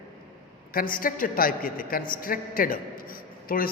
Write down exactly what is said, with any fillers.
constructed type के थे, constructed थोड़े